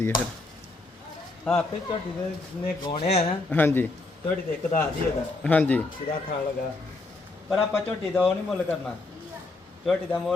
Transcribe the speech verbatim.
ਫਿਰ ਹਾਂ ਤੇ ਝੋਟੀ ਦੇ ਨੇ ਗੋਣਿਆ ਨਾ ਹਾਂਜੀ ਝੋਟੀ ਤੇ ਇੱਕ ਦੱਸਦੀ ਇਹਦਾ ਹਾਂਜੀ ਸਿੱਧਾ ਥਾਂ ਲਗਾ ਪਰ ਆਪਾਂ ਝੋਟੀ ਦਾ ਉਹ ਨਹੀਂ ਮੁੱਲ ਕਰਨਾ ਝੋਟੀ ਦਾ